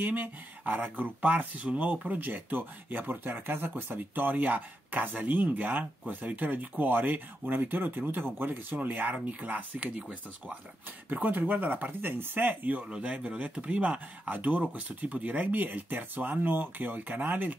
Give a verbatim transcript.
insieme a raggrupparsi sul nuovo progetto e a portare a casa questa vittoria casalinga, questa vittoria di cuore, una vittoria ottenuta con quelle che sono le armi classiche di questa squadra. Per quanto riguarda la partita in sé, io ve l'ho detto prima, adoro questo tipo di rugby, è il terzo anno che ho il canale,